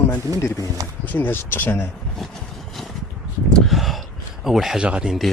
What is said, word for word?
ما عندي ما ندير بينات، ماشي نهاش تخشى انايا. اول حاجه غادي ندير